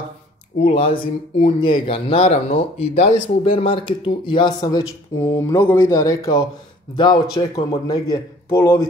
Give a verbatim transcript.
ulazim u njega. Naravno, i dalje smo u bear marketu i ja sam već u mnogo videa rekao da očekujemo od negdje polovice